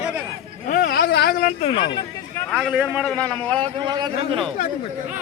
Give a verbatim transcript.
ಆಗಲ್ಲ ಆಗಲ್ಲ ಅಂತೀವಿ ನಾವು. ಆಗಲ್ಲ ಏನು ಮಾಡೋದು, ನಾವು ನಮ್ಮ ಒಳಗೆ ಒಳಗಾದ್ರೆ ನಾವು